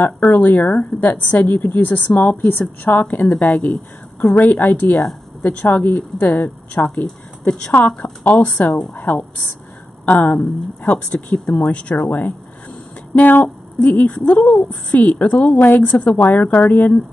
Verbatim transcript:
uh, earlier that said you could use a small piece of chalk in the baggie. Great idea. The chalky, the chalky, the chalk also helps um, helps to keep the moisture away. Now, the little feet or the little legs of the Wire Guardian,